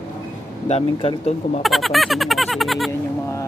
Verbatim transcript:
Daming karton kung mapapansin nyo kasi yan yung mga